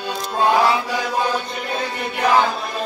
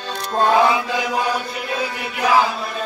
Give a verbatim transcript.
Quando voce di